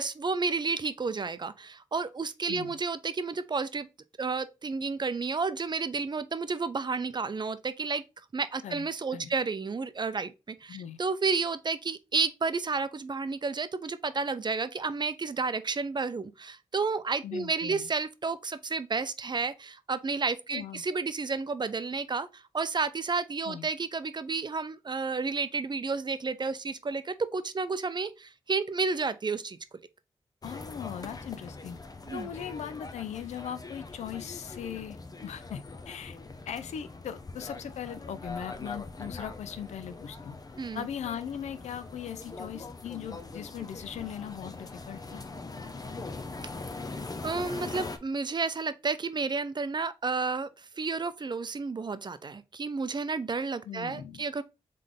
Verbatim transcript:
वो मेरे लिए ठीक हो जाएगा। और उसके लिए हुँ। मुझे होता है कि मुझे पॉजिटिव अ, थिंकिंग करनी है, और जो मेरे दिल में होता है मुझे वो बाहर निकालना होता है कि लाइक मैं असल में करेक्ट, सोच करेक्ट। क्या रही हूँ अ, राइट में। जी। तो फिर ये होता है कि एक बार ही सारा कुछ बाहर निकल जाए तो मुझे पता लग जाएगा कि अब मैं किस डायरेक्शन पर हूँ। तो आई थिंक मेरे लिए बिल्कुल। सेल्फ टॉक सबसे बेस्ट है अपनी लाइफ के हाँ, किसी भी डिसीज़न को बदलने का। और साथ ही साथ ये होता जी। है कि कभी-कभी हम अ, रिलेटेड वीडियोज़ देख लेते हैं उस चीज़ को लेकर, तो कुछ ना कुछ हमें हिंट मिल जाती है उस चीज़ को लेकर। ओह! That's interesting. तो मुझे एक बात बताइए जब आप कोई चॉइस से ऐसी तो तो सबसे पहले ओके मैं अपना दूसरा क्वेश्चन पहले पूछती हूँ। हुँ। अभी हाल ही में क्या कोई ऐसी चॉइस थी जो जिसमें डिसीज़न लेना बहुत डिफ़िकल्ट था? अ, मतलब मुझे ऐसा लगता है कि मेरे अंदर ना अ, फ़ियर ऑफ लॉसिंग बहुत ज़्यादा है, कि मुझे ना डर लगता है हुँ। कि अगर